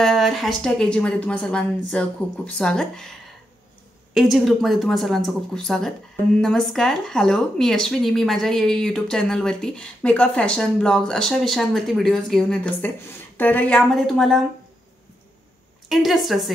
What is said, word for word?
तर hashtag ag मध्ये तुम्हा सर्वांचं खूप खूप स्वागत. एजी ग्रुपमध्ये तुम्हा सर्वांचं खूप खूप स्वागत. नमस्कार, हॅलो, मी अश्विनी. मी माझ्या यूट्यूब चॅनलवरती मेकअप, फॅशन, ब्लॉग्स अशा विषयांवरती व्हिडिओज घेऊन येत असते. तर यामध्ये तुम्हाला इंटरेस्ट असेल